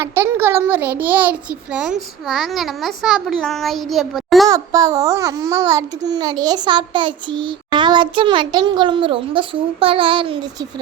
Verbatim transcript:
Mutton குழம்பு ready ஆயிடுச்சு friends. வாங்க நம்ம சாப்பிடலாம். ஐடியா போட்டோம் அப்பாவும் அம்மா வரதுக்கு முன்னாடியே சாப்பிட்டாச்சு. நான் வச்ச மட்டன் குழம்பு ரொம்ப சூப்பராக இருந்துச்சு ஃப்ரெண்ட்ஸ்.